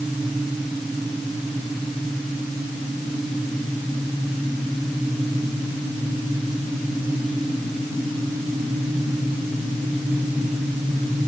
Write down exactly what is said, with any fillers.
(no speech)